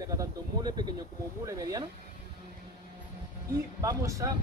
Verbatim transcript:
tanto mule pequeño como mule mediano. Y vamos a